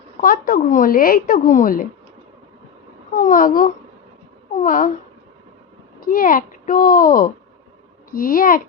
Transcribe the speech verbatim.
কত ঘুমোলে? এই তো ঘুমোলে। ও মা গো, ও মা, কি একটো, কি এক